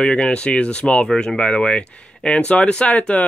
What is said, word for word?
you're going to see is a small version, by the way. And so I decided to